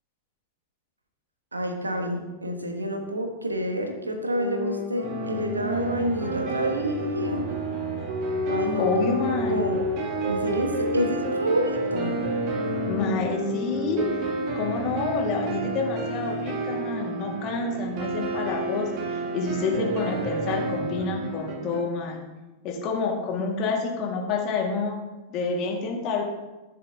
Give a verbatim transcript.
Ay, Cami, en serio no puedo creer que otra vez le guste el agua y otra vez. Ay, Obvio, mae. no. ¿En serio ese, ese es su favorito? Mae, sí. ¿Cómo no? La vainilla es demasiado rica, mae. No cansa, no es empalagosa. Y si usted se pone a pensar, combina con todo, mae. Es como, como un clásico, no pasa de moda. Debería intentarlo.